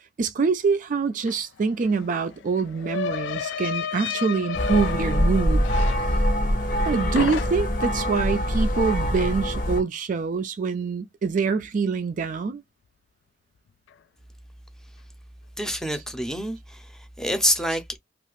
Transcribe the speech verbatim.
It's crazy how just thinking about old memories can actually improve your mood. Uh, Do you think that's why people binge old shows when they're feeling down? Definitely. It's like